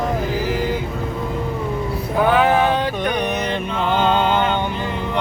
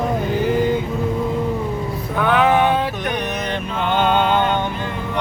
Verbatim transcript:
Satnam.